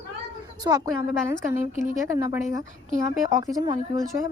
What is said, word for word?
सो so, आपको यहाँ पे बैलेंस करने के लिए क्या करना पड़ेगा कि यहाँ पे ऑक्सीजन मॉलिक्यूल जो है